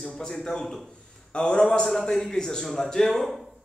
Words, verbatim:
un paciente adulto. Ahora va a hacer la tecniquización, la llevo